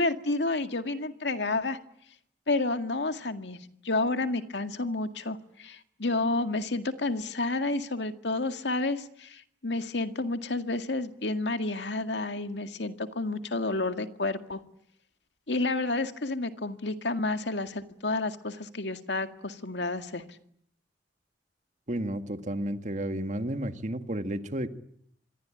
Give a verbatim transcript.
Divertido y yo bien entregada, pero no, Samir, yo ahora me canso mucho. Yo me siento cansada y sobre todo, ¿sabes? Me siento muchas veces bien mareada y me siento con mucho dolor de cuerpo. Y la verdad es que se me complica más el hacer todas las cosas que yo estaba acostumbrada a hacer. Uy, no, totalmente, Gaby. Más me imagino por el hecho de